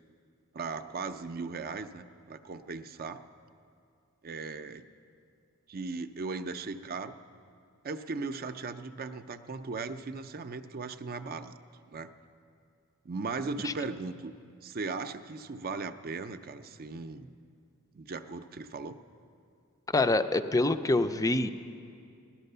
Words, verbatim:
para quase mil reais, né? Para compensar, é, que eu ainda achei caro. Aí eu fiquei meio chateado de perguntar quanto era o financiamento, que eu acho que não é barato, né? Mas eu te pergunto, você acha que isso vale a pena, cara, assim, de acordo com o que ele falou? Cara, é pelo que eu vi.